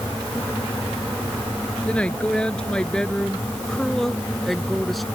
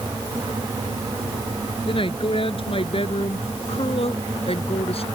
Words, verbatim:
Then I go down to my bedroom, curl up, and go to sleep.